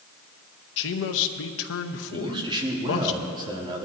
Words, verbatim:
She must be turned for. Used to shoot must. Well, said another.